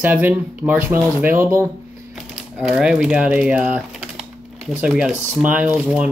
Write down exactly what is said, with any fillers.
seven marshmallows available. All right, we got a, uh, looks like we got a Smiles one